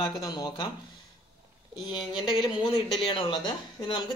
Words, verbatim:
ഉണ്ടാക്കുന്നത് നോക്കാം. ഈ എൻ്റെ കയ്യിൽ മൂന്ന് ഇഡ്ഡലിയാണ് ഉള്ളത്. ഇതിന് നമുക്ക്